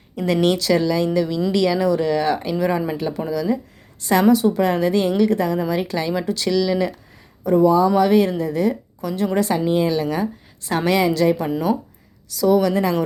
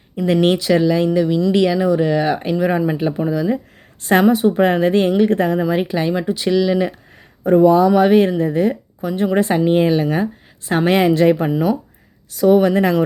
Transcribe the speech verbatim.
இந்த நேச்சரில் இந்த விண்டியான ஒரு என்விரான்மெண்ட்டில் போனது வந்து செம சூப்பராக இருந்தது. எங்களுக்கு தகுந்த மாதிரி கிளைமேட்டும் சில்லுன்னு ஒரு வார்மாகவே இருந்தது. கொஞ்சம் கூட சன்னியே இல்லைங்க. செமையாக என்ஜாய் பண்ணோம். ஸோ வந்து நாங்கள்